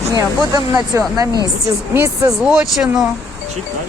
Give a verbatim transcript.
Ні, будемо на цьому, на місці. Місце злочину. Чекай.